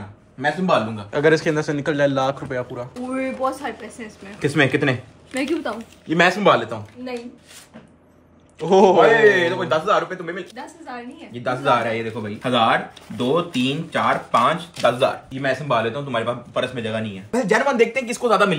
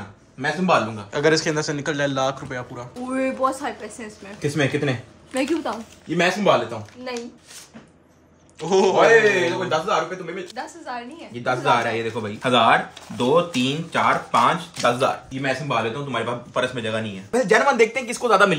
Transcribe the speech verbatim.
मैं संभाल लूंगा। अगर इसके अंदर से निकल जाए लाख रुपया पूरा। बहुत सारे पैसे हैं इसमें। किसमें? कितने? मैं क्यों बताऊं? ये मैं संभाल लेता हूँ। नहीं। ओह तो कोई दस हजार रुपए तुम्हें मिल। दस हजार नहीं है ये, दस हजार है ये। देखो भाई, हजार, दो, तीन, चार, पाँच, दस हजार। ये मैं संभाल लेता हूँ, तुम्हारे पास पर्स में जगह नहीं है। वैसे जनवन देखते हैं किसको ज्यादा मिले।